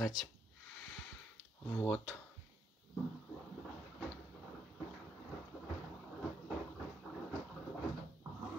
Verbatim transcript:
Вот.